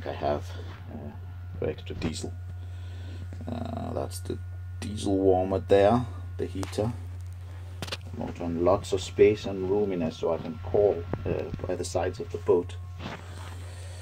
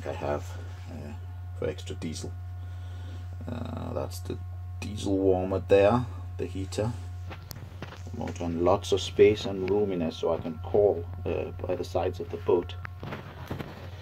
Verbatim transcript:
I have uh, for extra diesel. Uh, that's the diesel warmer there, the heater. Motor, and lots of space and roominess, so I can crawl uh, by the sides of the boat.